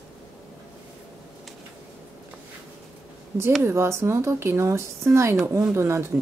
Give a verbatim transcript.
ジェルはその時の室内の温度など